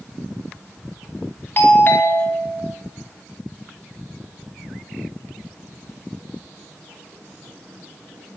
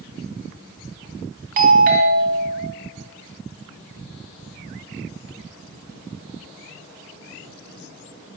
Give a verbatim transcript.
(no speech)